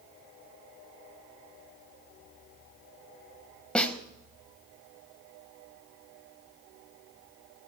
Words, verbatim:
(no speech)